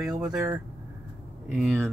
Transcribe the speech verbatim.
over there, and